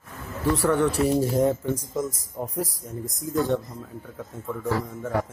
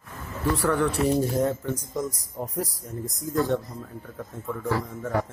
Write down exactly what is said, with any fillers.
दूसरा जो चेंज है प्रिंसिपल्स ऑफिस, यानी कि सीधे जब हम एंटर करते हैं कॉरिडोर में अंदर आते